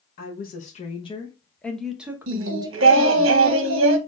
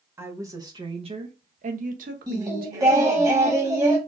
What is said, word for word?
I was a stranger, and you took me into your Det home. är det ju.